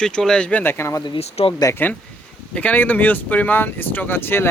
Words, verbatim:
চলে আসবেন। দেখেন আমাদের স্টক দেখেন, এখানে কিন্তু হিউজ পরিমাণ স্টক আছে।